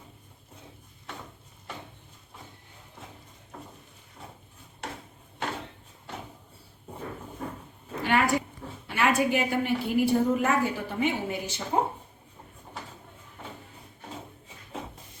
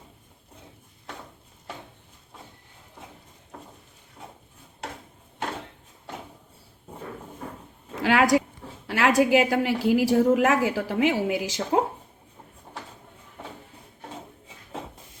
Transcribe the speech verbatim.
અને આ અને આ જગ્યાએ તમને ઘીની જરૂર લાગે તો તમે ઉમેરી શકો.